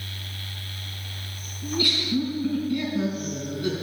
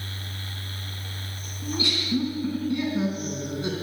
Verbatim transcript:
(no speech)